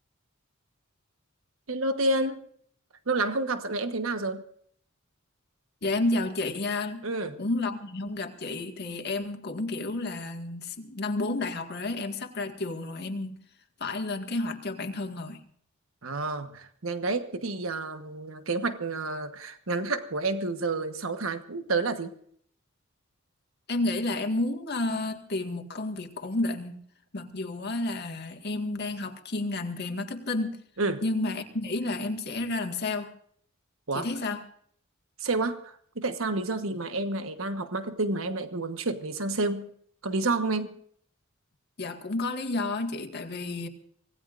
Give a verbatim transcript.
Hello Tiên, lâu lắm không gặp, dạo này em thế nào rồi? Dạ em chào chị nha. Ừ, Cũng lâu ngày không gặp chị thì em cũng kiểu là năm bốn đại học rồi đấy, em sắp ra trường rồi, em phải lên kế hoạch cho bản thân rồi. à, nhanh đấy. Thế thì à, kế hoạch à, ngắn hạn của em từ giờ đến sáu tháng tới là gì? Em nghĩ là em muốn ờ, tìm một công việc ổn định. Mặc dù á, là em đang học chuyên ngành về marketing, Ừ, nhưng mà em nghĩ là em sẽ ra làm sale. Chị thấy ủa, sao? sale á? Thế tại sao lý do gì mà em lại đang học marketing mà em lại muốn chuyển nghề sang sale? Có lý do không em? Dạ cũng có lý do á chị, tại vì